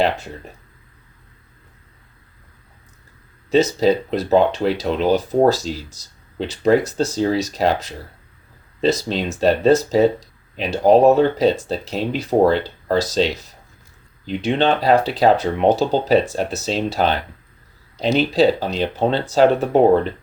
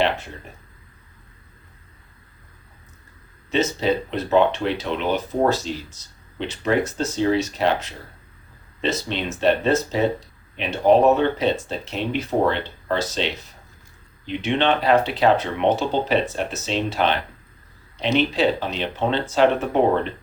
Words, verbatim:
captured. This pit was brought to a total of four seeds, which breaks the series capture. This means that this pit and all other pits that came before it are safe. You do not have to capture multiple pits at the same time. Any pit on the opponent's side of the board